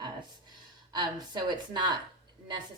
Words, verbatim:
us. Um, so it's not necessarily